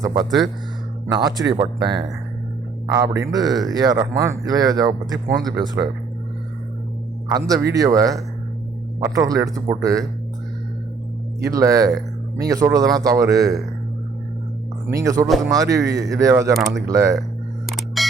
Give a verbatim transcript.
அதை பார்த்து நான் ஆச்சரியப்பட்டேன் அப்படின்ட்டு ஏஆர் ரஹ்மான் இளையராஜாவை பற்றி புகழ்ந்து பேசுகிறார். அந்த வீடியோவை மற்றவர்கள் எடுத்து போட்டு, இல்லை நீங்கள் சொல்கிறதெல்லாம் தவறு, நீங்கள் சொல்கிறது மாதிரி இளையராஜா நடந்துக்கல,